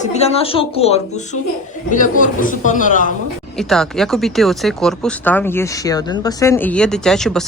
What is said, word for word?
Біля нашого корпусу, біля корпусу панорама. І так, як обійти оцей корпус, там є ще один басейн і є дитячий басейн.